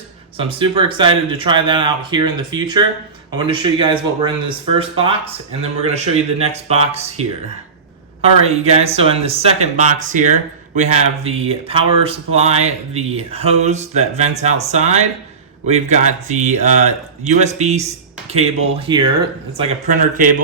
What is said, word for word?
So I'm super excited to try that out here in the future. I wanted to show you guys what we're in this first box, and then we're gonna show you the next box here. All right, you guys, so in the second box here, we have the power supply, the hose that vents outside. We've got the uh, U S B cable here. It's like a printer cable.